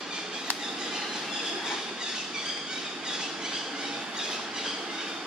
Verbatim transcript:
(no speech)